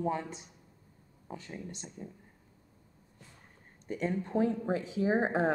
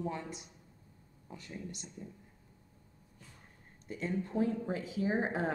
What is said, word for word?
want, I'll show you in a second. The endpoint right here,